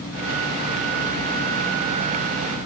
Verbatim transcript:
(no speech)